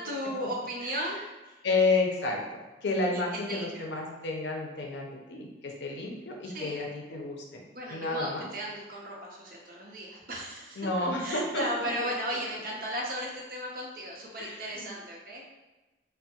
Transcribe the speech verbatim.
tu opinión Exacto, que la y que imagen esté que los limpio. demás tengan tengan de ti, que esté limpio y que a Sí, ti te guste, bueno, ni nada modo que te más. andes con ropa sucia todos los días. No. No, pero bueno, oye, me encantó hablar sobre este tema contigo, súper interesante, ¿ok?